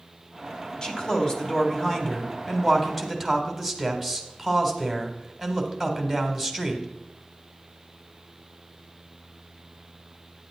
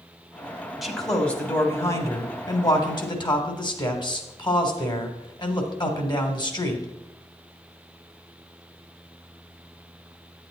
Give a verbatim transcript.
She closed the door behind her and, walking to the top of the steps, paused there and looked up and down the street.